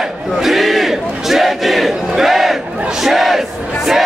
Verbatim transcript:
Три, четыре, пять, шесть, семь.